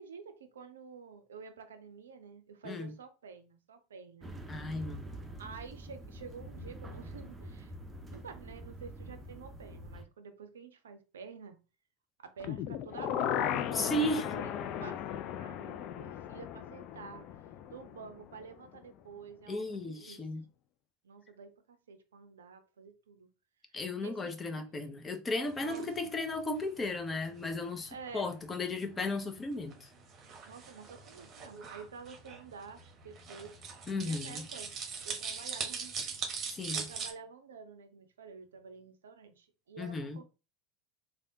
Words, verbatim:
Acredita que quando eu ia pra academia, né? Eu fazia hum. só perna, só perna. Ai, não. Aí che chegou um dia que eu... Claro, né? Não sei se tu já treinou perna, mas depois que a gente faz perna, a perna fica toda... Sim. Pra sentar no banco, pra levantar depois. É Ixi. Nossa, daí pra cacete, pra andar, pra fazer tudo. Eu não gosto de treinar perna. Eu treino perna porque tem que treinar o corpo inteiro, né? Mas eu não suporto. É. Quando é dia de perna é um sofrimento. Nossa, nossa, eu tava sem andar, depois. Uhum. Eu trabalhava. Sim. Eu trabalhava andando, né? Como eu te falei, eu trabalhei em restaurante. E uhum.